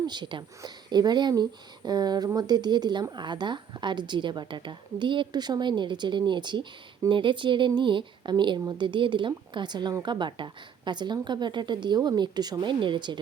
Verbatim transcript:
সেটা। এবারে আমি ওর মধ্যে দিয়ে দিলাম আদা আর জিরে বাটাটা, দিয়ে একটু সময় নেড়ে চেড়ে নিয়েছি। নেড়ে চেড়ে নিয়ে আমি এর মধ্যে দিয়ে দিলাম কাঁচা লঙ্কা বাটা। কাঁচা লঙ্কা বাটাটা দিয়েও আমি একটু সময় নেড়ে চেড়ে